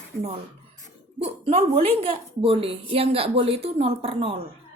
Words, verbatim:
nol. Bu, nol boleh nggak? Boleh. Yang nggak boleh itu nol per nol.